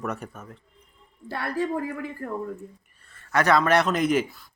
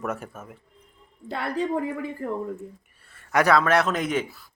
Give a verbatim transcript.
পোড়া খেতে হবে, ডাল দিয়ে ভরিয়ে ভরিয়ে খেয়ে ওগুলো দিয়ে। আচ্ছা আমরা এখন এই যে